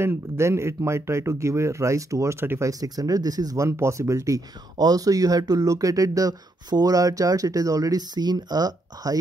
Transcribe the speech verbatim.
and then it might try to give a rise towards thirty-five six hundred. This is one possibility. Also, you have to look at it, the four hour charts. It has already seen a high